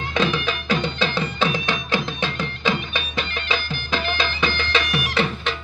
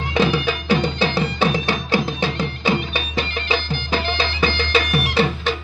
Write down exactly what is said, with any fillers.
(no speech)